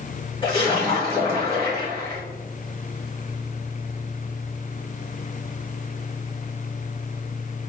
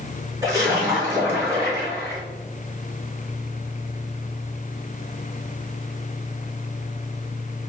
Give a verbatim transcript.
(no speech)